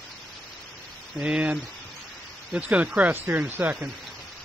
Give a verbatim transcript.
and it's going to crest here in a second.